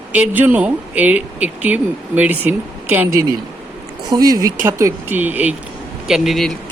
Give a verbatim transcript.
এর জন্য এর একটি মেডিসিন ক্যান্ডিনিল, খুবই বিখ্যাত একটি এই ক্যান্ডিনিল